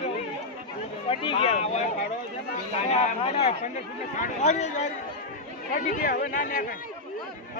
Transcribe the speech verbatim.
પડી ગયા પડી ગયા હવે ના નાખાય